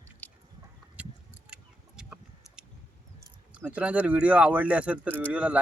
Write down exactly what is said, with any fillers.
मित्रांनो, जर व्हिडिओ आवडले असेल तर व्हिडिओला लाईक